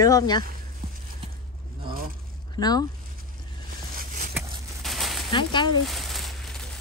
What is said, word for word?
Được không nhỉ? No. No. Hái cái đi.